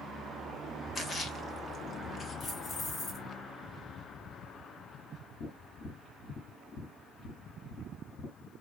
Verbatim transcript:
(no speech)